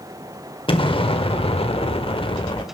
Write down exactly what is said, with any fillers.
(no speech)